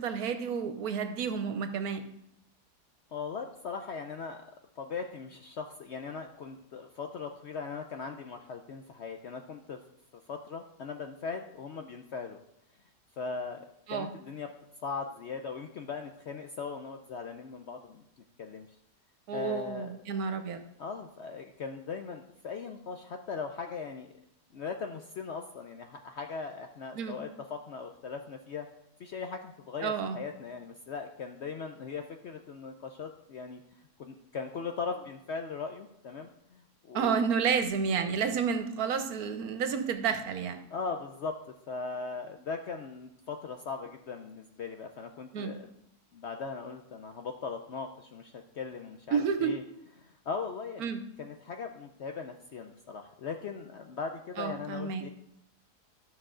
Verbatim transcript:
يفضل هادي و- ويهديهم هما كمان. والله بصراحة يعني أنا طبيعتي مش الشخص، يعني أنا كنت فترة طويلة، يعني أنا كان عندي مرحلتين في حياتي. أنا كنت في فترة أنا بنفعل وهم بينفعلوا، فكانت اه. الدنيا بتتصاعد زيادة، ويمكن بقى نتخانق سوا ونقعد زعلانين من بعض وما بنتكلمش. اوه يا آه. نهار ابيض. آه فكان دايما في أي نقاش، حتى لو حاجة يعني لا تمسنا أصلا، يعني ح- حاجة إحنا سواء أمم. اتفقنا أو اختلفنا فيها، مفيش أي حاجة اه. هتتغير في اه. حياتنا يعني. بس لا، كان دايما هي فكرة النقاشات يعني، كن- كان كل طرف بينفعل رأيه، تمام. اه انه لازم يعني لازم انت خلاص ال- لازم تتدخل يعني. اه بالظبط. فده كان فترة صعبة جدا بالنسبة لي بقى. فأنا كنت أمم. بعدها أنا قلت أنا هبطل أتناقش ومش هتكلم ومش عارف إيه. اه والله يعني أمم. كانت حاجة متعبة نفسيا بصراحة. لكن بعد كده اه يعني أنا قلت فاهمك. إيه،